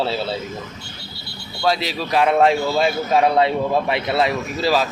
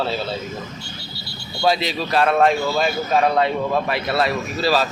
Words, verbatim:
নাই বেলা এদিকে ও ভাই দিয়ে কারা লাইভ ও ভাই কারা লাইভ ও ভাই বাইকার লাইভ কি করে